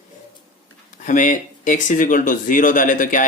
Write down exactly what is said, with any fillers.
हमें x is equal to zero डाले तो क्या